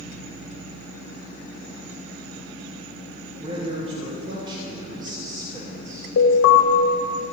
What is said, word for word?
Whether it's reflection is space.